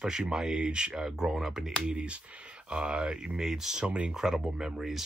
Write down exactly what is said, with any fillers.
especially my age, uh, growing up in the eighties. Uh, it made so many incredible memories.